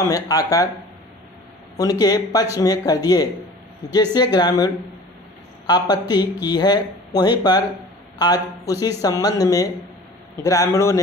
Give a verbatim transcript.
में आकर उनके पक्ष में कर दिए। जैसे ग्रामीण आपत्ति की है, वहीं पर आज उसी संबंध में ग्रामीणों ने